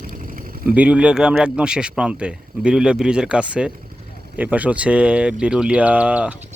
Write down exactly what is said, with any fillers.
বিরুলিয়া গ্রামের একদম শেষ প্রান্তে, বিরুলিয়া ব্রিজের কাছে। এ পাশে হচ্ছে বিরুলিয়া